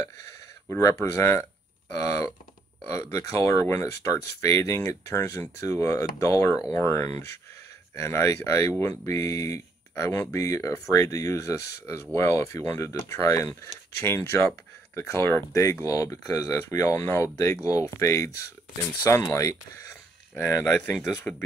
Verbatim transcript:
would represent uh, uh, the color when it starts fading. It turns into a, a duller orange, and I I wouldn't be I wouldn't be afraid to use this as well if you wanted to try and change up the color of Day-Glo, because as we all know, Day-Glo fades in sunlight, and I think this would be